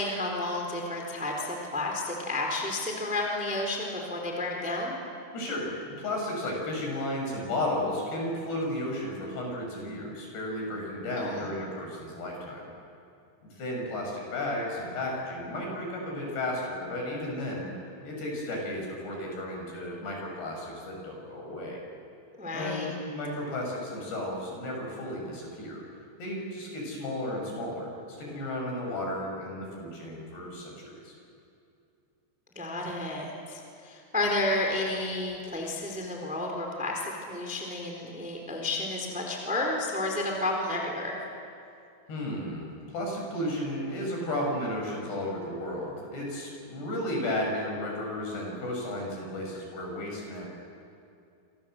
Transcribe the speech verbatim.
how long different types of plastic actually stick around in the ocean before they break down? Well, sure, plastics like fishing lines and bottles can float in the ocean for hundreds of years, barely breaking down during a person's lifetime. Thin plastic bags and packaging might break up a bit faster, but even then, it takes decades before they turn into microplastics that don't go away. And Right. microplastics themselves never fully disappear. They just get smaller and smaller, sticking around in the water and the food chain for centuries. Got it. Are there any places in the world where plastic pollution in the ocean is much worse, or is it a problem everywhere? Hmm. Plastic pollution is a problem in oceans all over the world. It's really bad near rivers and coastlines in places where waste never